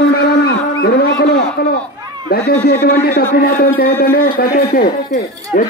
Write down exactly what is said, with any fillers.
దయచేసి ఎటువంటి తప్పు మాత్రం చేయొద్దండి. దయచేసి